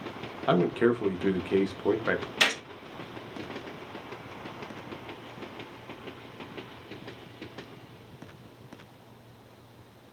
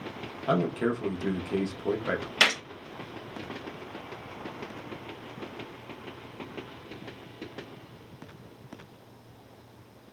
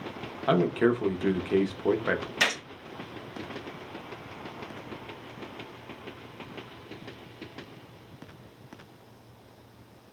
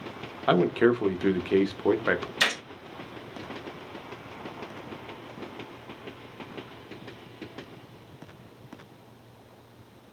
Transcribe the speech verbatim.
I went carefully through the case point by point.